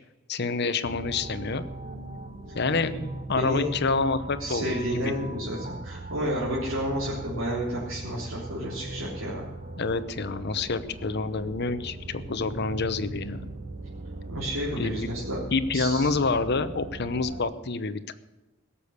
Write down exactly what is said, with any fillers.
Seninle yaşamanı istemiyor. Yani arabayı Beni kiralamasak da olur gibi. sevdiğinden zaten. Ama ya araba kiralamasak da bayağı bir taksi masrafları çıkacak ya. Evet ya, nasıl yapacağız onu da bilmiyorum ki. Çok zorlanacağız gibi ya. Ama şey Bir, yapabiliriz bir, mesela. bir planımız vardı. O planımız battı gibi bir tık.